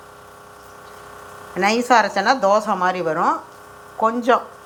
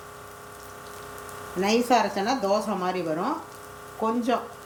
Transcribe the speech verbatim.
நைஸாக அரைச்சோன்னா தோசை மாதிரி வரும். கொஞ்சம்